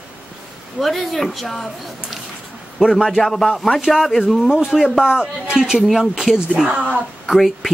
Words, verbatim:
What is your job about? What is my job about? My job is mostly about teaching young kids to be great people.